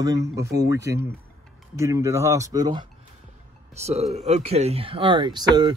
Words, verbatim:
before we can get him to the hospital. So, okay. All right. So